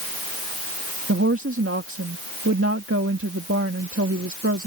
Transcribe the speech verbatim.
The horses and oxen would not go into the barn until he was frozen.